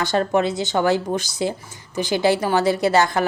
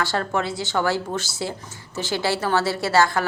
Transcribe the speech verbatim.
আসার পরে যে সবাই বসছে তো সেটাই তোমাদেরকে দেখালাম।